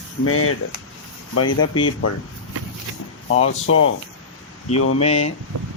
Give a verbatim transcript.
made by the people. Also, you may